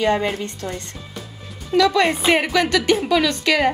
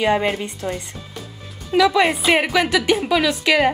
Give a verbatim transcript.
haber visto eso. No puede ser, ¿cuánto tiempo nos queda?